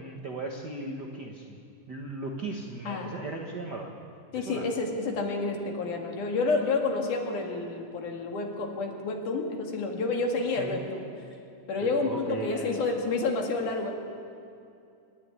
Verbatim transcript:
Te voy a decir Lookism. Lookism, ah. ¿era que se llamaba? Sí, sí, ese, ese también es este coreano. Yo, yo, lo, yo lo conocía por el, por el web, web, webtoon, eso sí, lo, yo, yo seguía el webtoon. Pero llegó un punto que ya se, hizo, se me hizo demasiado largo.